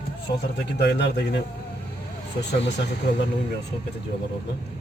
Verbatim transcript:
Sol taraftaki dayılar da yine sosyal mesafe kurallarına uymuyor, sohbet ediyorlar orada.